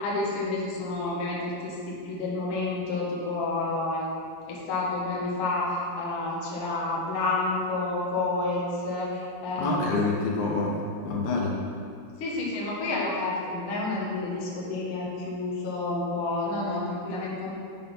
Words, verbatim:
Adesso invece sono ovviamente artisti più del momento, tipo estate o due anni fa, uhm, c'era Blanco, Coez, Ah okay, ehm tipo ah bello. Sì, sì, sì, ma poi all'aperto, non è una di quelle discoteche al chiuso un po' no, no, tranquillamente